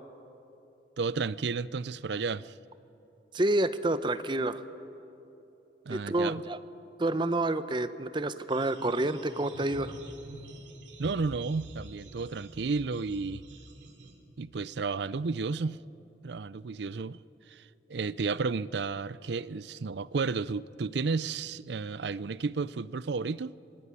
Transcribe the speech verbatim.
Todo tranquilo entonces por allá. Sí, aquí todo tranquilo. ¿Y Ah, ya. tú, tú, hermano, algo que me tengas que poner al corriente? ¿Cómo te ha ido? No, no, no, también todo tranquilo y, y pues trabajando juicioso, trabajando juicioso. Eh, te iba a preguntar que es- no me acuerdo, ¿tú, tú tienes eh, algún equipo de fútbol favorito?